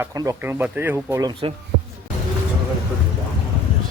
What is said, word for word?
આખો ડૉક્ટરને બતાવીએ શું પ્રોબ્લેમ છે.